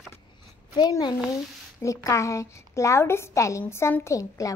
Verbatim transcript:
फिर मैंने लिखा है क्लाउड इज टेलिंग समथिंग।